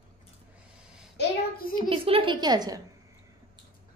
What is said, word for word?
এইরকম কিছু পিসগুলো ঠিকই আছে।